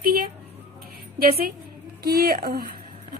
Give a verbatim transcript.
है। जैसे कि